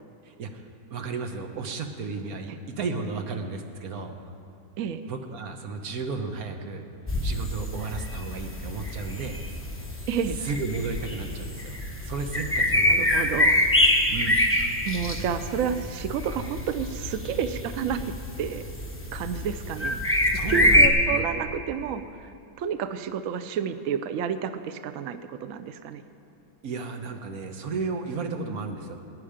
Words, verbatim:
いや、わかりますよ。おっしゃってる意味は痛いほどわかるんですけど、ええ、僕はそのじゅうごふん早く仕事を終わらせた方がいいって思っちゃうんで、ええ、すぐ戻りたくなっちゃうんですよ。それせっかちなるほど。うん、もうじゃあそれは仕事が本当に好きで仕方ないって感じですかね。休憩を取らなくてもとにかく仕事が趣味っていうかやりたくて仕方ないってことなんですかね。いやーなんかね、それを言われたこともあるんですよ。